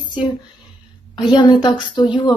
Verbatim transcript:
А я не так стою,